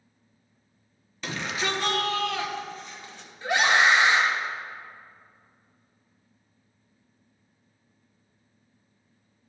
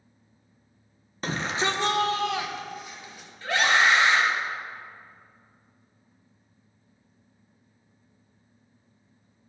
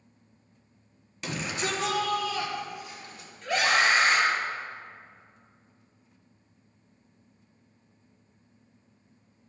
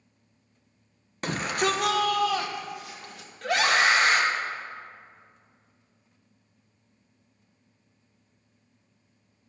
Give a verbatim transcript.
Come on!